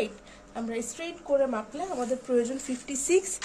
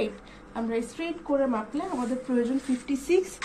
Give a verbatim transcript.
আমরা স্ট্রেট করে মাপলে আমাদের প্রয়োজন ফিফটি সিক্স